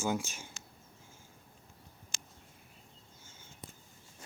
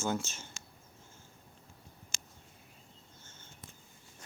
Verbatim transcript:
кazanç.